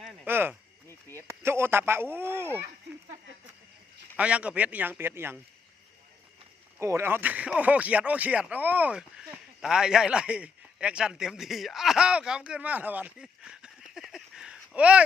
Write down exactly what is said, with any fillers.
เออนี่เป็ดโอ้ตาปะอู้เอายังกับเป็ดยังเป็ดยังโกรธเอาโอ้เขียดโอ้เขียดโอ้ตายใหญ่ไรแอคชั่นเต็มที่อ้าวคำขึ้นมาละวันนี้โอ้ย